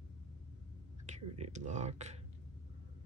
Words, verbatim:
Security lock.